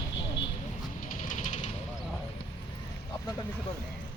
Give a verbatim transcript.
আপনারটা নিচে করেন।